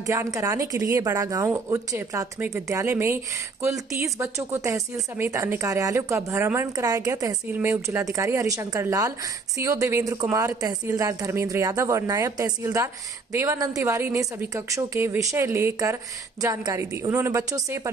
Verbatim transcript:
ज्ञान कराने के लिए बड़ा गांव उच्च प्राथमिक विद्यालय में कुल तीस बच्चों को तहसील समेत अन्य कार्यालयों का भ्रमण कराया गया। तहसील में उप जिलाधिकारी हरिशंकर लाल, सीओ देवेंद्र कुमार, तहसीलदार धर्मेंद्र यादव और नायब तहसीलदार देवानंद तिवारी ने सभी कक्षों के विषय लेकर जानकारी दी। उन्होंने बच्चों से